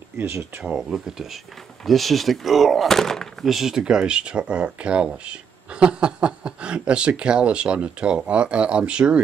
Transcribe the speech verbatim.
is a toe. Look at this. This is the ugh, this is the guy's uh, callus. That's the callus on the toe. I, I, I'm serious.